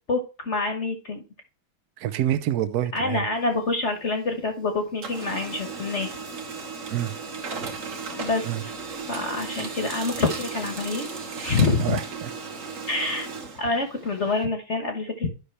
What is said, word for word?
بوك معاه ميتنج. كان في ميتنج والله انا تمام. انا بخش على الكالندر بتاعته ببوك ميتنج معاه مش هستناه مم. بس مم. فعشان كده انا ممكن احكي لك على العمليه. آه. انا كنت متدمره نفسيا قبل فكره